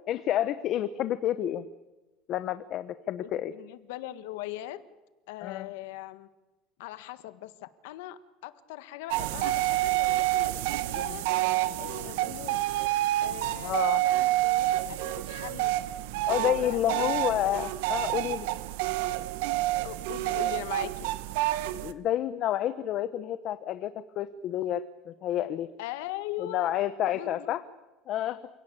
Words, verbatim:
انت قريتي ايه؟ بتحبي تقري ايه لما ب- بتحبي تقري؟ بالنسبة للروايات، امم. آم، على حسب. بس أنا أكتر حاجة بحبها بحب الروايات اللي بيبقى فيها الغموض. آه، مثلا الروايات اللي بيبقى فيها محنك، اه زي بيبقى اللي هو فيه. اه قولي لي. قولي قولي أنا معاكي. زي نوعية الروايات اللي هي بتاعت أجاثا كريستي ديت، متهيألي أيوه، النوعية بتاعتها بالظبط. صح؟ اه.